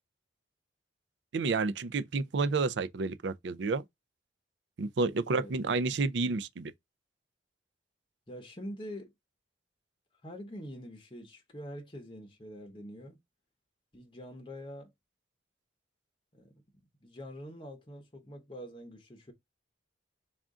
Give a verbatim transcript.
Değil mi yani? Çünkü Pink Floyd'da da psychedelic rock yazıyor. Pink Floyd'la Kurakmin Evet. aynı şey değilmiş gibi. Ya şimdi her gün yeni bir şey çıkıyor. Herkes yeni şeyler deniyor. Bir canraya, e, bir canrının altına sokmak bazen güçleşiyor.